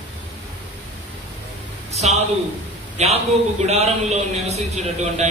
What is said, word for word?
సాధు యాకోబు గుడారంలో నివసించినటువంటి